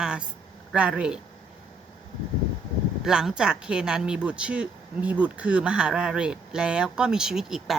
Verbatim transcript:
ราเรศหลังจากเคนันมีบุตรชื่อมีบุตรคือมหาราเรศแล้วก็มีชีวิตอีกแป